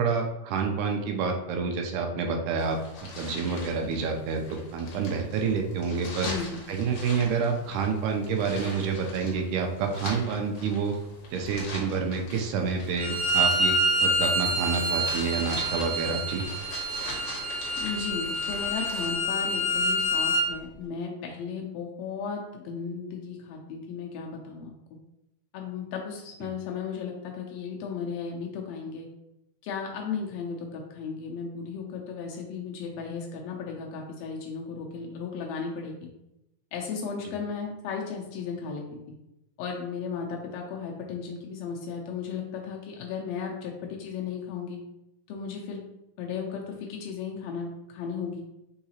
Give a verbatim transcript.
थोड़ा खान-पान की बात करूँ, जैसे आपने बताया आप मतलब जिम वगैरह भी जाते हैं, तो खान-पान बेहतर ही लेते होंगे। पर जी। कहीं न कहीं अगर आप खान-पान के बारे में मुझे बताएँगे कि आपका खान-पान की वो जैसे दिन भर में किस समय पे आप ये मतलब अपना खाना खाती हैं या नाश्ता वगैरह? जी। जी, तो मेरा खान-पान एकदम साफ़ है। मैं पहले बहुत गंदगी खाती थी, मैं क्या बताऊँ आपको। अब तब उस हुँ, समय समय मुझे लगता था कि ये भी तो उम्र है, अभी तो खाएँगे। क्या अब नहीं खाएँगे तो कब खाएँगे? मैं बूढ़ी होकर तो वैसे भी मुझे परहेज़ करना पड़ेगा, काफ़ी सारी चीज़ों को रोके रोक लगानी पड़ेगी। ऐसे जी। सोचकर मैं सारी चेस चीज़ें खा लेती थी। और मेरे माता-पिता को हाइपरटेंशन की भी समस्या है, तो मुझे लगता था कि अगर मैं अब चटपटी चीज़ें नहीं खाऊँगी, तो मुझे फिर बड़े होकर तो फीकी चीज़ें ही खाना खानी होगी।